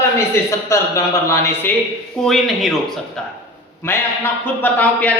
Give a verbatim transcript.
में से सत्तर नंबर लाने से कोई नहीं रोक सकता। मैं अपना खुद बताऊं प्यारे